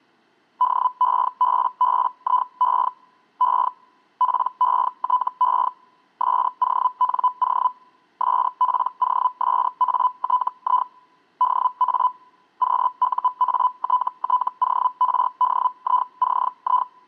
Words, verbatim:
(no speech)